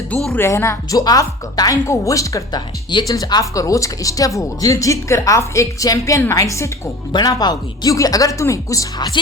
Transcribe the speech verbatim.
दूर रहना जो आपका टाइम को वेस्ट करता है। ये चैलेंज आपका रोज का स्टेप होगा जिन्हें जीत कर आप एक चैंपियन माइंडसेट को बना पाओगे, क्योंकि अगर तुम्हें कुछ हासिल